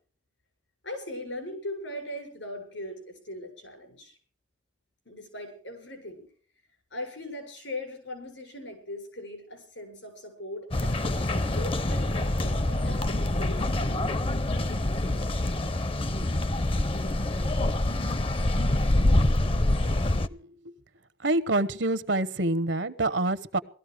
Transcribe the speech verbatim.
I say learning to prioritize without guilt is still a challenge. Despite everything, I feel that shared conversation like this create a sense of support and accountability that feels deeply human. I continues by saying that the arts